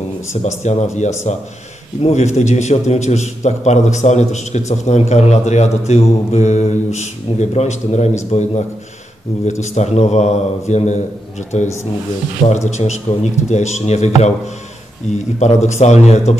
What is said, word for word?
Sebastiana Villasa. I mówię, w tej dziewięćdziesiątej minucie już tak paradoksalnie troszeczkę cofnąłem Karola Adria do tyłu, by już, mówię, bronić ten remis, bo jednak, mówię, tu Starnowa, wiemy, że to jest, mówię, bardzo ciężko, nikt tutaj jeszcze nie wygrał i, i paradoksalnie to